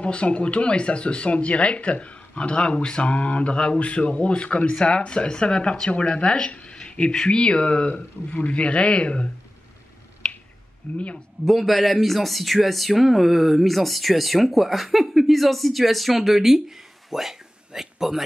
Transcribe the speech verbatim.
pour cent coton et ça se sent direct. Un drap housse, un drap housse rose comme ça, ça, ça va partir au lavage. Et puis, euh, vous le verrez... Euh, mis en... Bon, bah la mise en situation, euh, mise en situation quoi. Mise en situation de lit, ouais, va être pas mal.